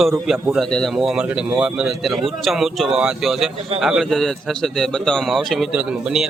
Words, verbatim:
સો રૂપિયા પૂરા થયા છે મોવા માર્કેટની મોવા અત્યારે ઊંચામાં ઊંચો ભાવ થયો છે. આગળ જે થશે તે બતાવવામાં આવશે મિત્રો, તમે બની